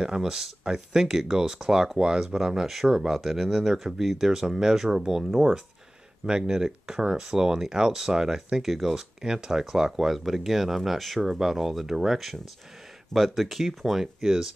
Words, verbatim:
I'm a, I think it goes clockwise, but I'm not sure about that. And then there could be, there's a measurable north magnetic current flow on the outside. I think it goes anti-clockwise, but again, I'm not sure about all the directions. But the key point is